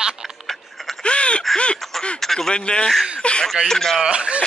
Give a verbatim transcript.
ごめんね。仲いいな。